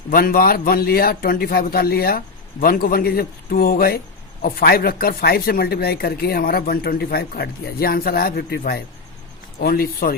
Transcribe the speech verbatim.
One bar one लिया, twenty five उतार लिया, वन को वन के जब टू हो गए और फाइव रखकर फाइव से मल्टीप्लाई करके हमारा वन ट्वेंटी फाइव काट दिया। ये आंसर आया फिफ्टी फाइव ओनली, सॉरी